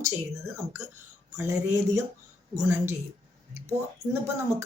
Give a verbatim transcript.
ചെയ്യുന്നത് നമുക്ക് വളരെയധികം ഗുണം ചെയ്യും. ഇപ്പോൾ ഇന്നിപ്പോൾ നമുക്ക്